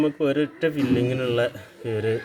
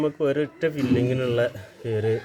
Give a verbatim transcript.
നമുക്ക് ഒരൊറ്റ ഫില്ലിങ്ങിനുള്ള ഒരു